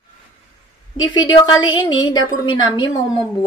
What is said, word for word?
Di video kali ini, Dapur Minami mau membuat